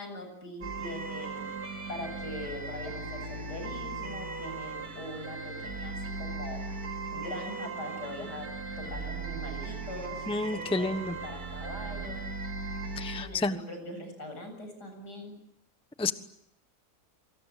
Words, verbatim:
Noti tienen para que vayas a hacer senderismo, tienen una pequeña así como granja para que vayas a tocar los animalitos. Mm, qué lindo. Para caballos. O Tienen sus sea, propios restaurantes también.